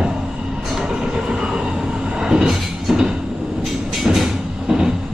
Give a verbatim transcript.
(no speech)